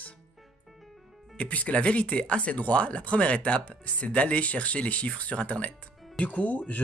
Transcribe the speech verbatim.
Et puisque la vérité a ses droits, la première étape, c'est d'aller chercher les chiffres sur Internet. Du coup, je